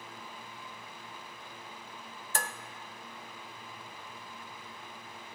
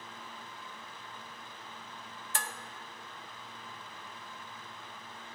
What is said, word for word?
(no speech)